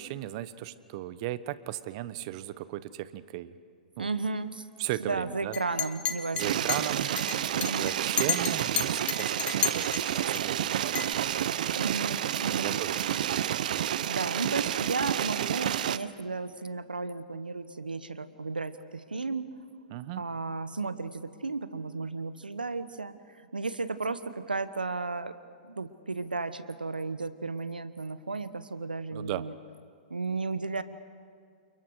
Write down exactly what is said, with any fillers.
ощущение, знаете, то, что я и так постоянно сижу за какой-то техникой. Ну, Мгм. все это Да, время, за да? экраном, За неважно чем. экраном. Зачем мне сейчас почему-то сидеть готовить? Да, ну то есть я могу понять, когда вы целенаправленно планируете вечер, выбираете какой-то фильм, Мгм. а, смотрите этот фильм, потом, возможно, его обсуждаете. Но если это просто какая-то ну, передача, которая идет перманентно на фоне, то особо даже Ну да. не, не уделяя